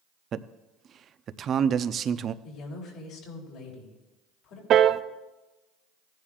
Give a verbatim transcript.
But but Tom doesn't seem to. The yellow-faced old lady put a